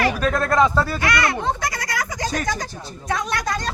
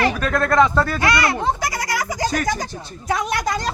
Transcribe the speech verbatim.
মুখ দেখে দেখে রাস্তা দিয়েছে তৃণমূল। জানলা দাঁড়িয়ে